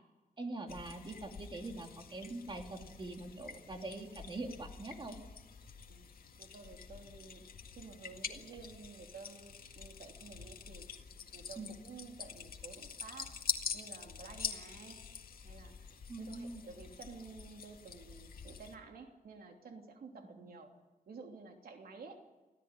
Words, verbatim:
Em nhờ bà đi tập như thế thì là có cái bài tập gì mà kiểu bà thấy cảm thấy hiệu quả nhất không? Người ta thì tôi khi mà hướng dẫn viên người ta dạy cho mình thì người ta cũng dạy một số động tác như là plank này, hay là ví dụ tại vì chân tôi từng bị tai nạn ấy nên là chân sẽ không tập được nhiều. Ví dụ như là chạy máy ấy